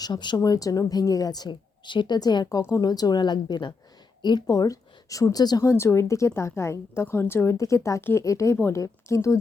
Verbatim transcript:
সব সময়ের জন্য ভেঙে গেছে, সেটা যে আর কখনো জোড়া লাগবে না। এরপর সূর্য যখন জয়ের দিকে তাকায় তখন জয়ের দিকে তাকিয়ে এটাই বলে, কিন্তু